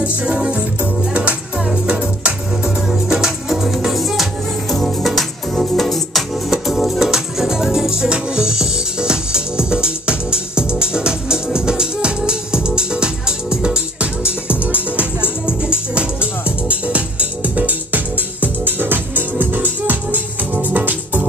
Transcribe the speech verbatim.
(no speech)